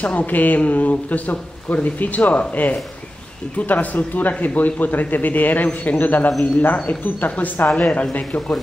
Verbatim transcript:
Diciamo che mh, questo cordificio è tutta la struttura che voi potrete vedere uscendo dalla villa, e tutta quest'ala era il vecchio cordificio.